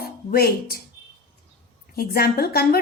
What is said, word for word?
weight. Example, convert